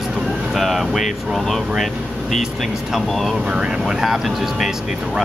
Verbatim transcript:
the, the waves roll over it, these things tumble over, and what happens is basically the